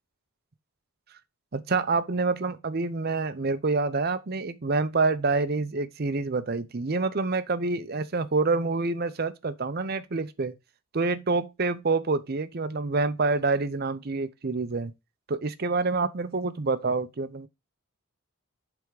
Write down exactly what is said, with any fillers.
अच्छा, आपने मतलब अभी मैं मेरे को याद आया, आपने एक वैम्पायर डायरीज एक सीरीज बताई थी, ये मतलब मैं कभी ऐसे हॉरर मूवी में सर्च करता हूँ ना नेटफ्लिक्स पे, तो ये टॉप पे पॉप होती है कि मतलब वैम्पायर डायरीज नाम की एक सीरीज है। तो इसके बारे में आप मेरे को कुछ बताओ कि मतलब।